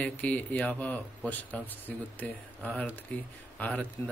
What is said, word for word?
ದೇಹಕ್ಕೆ ಯಾವ ಪೋಷಕಾಂಶ ಸಿಗುತ್ತೆ, ಆಹಾರದಲ್ಲಿ ಆಹಾರದಿಂದ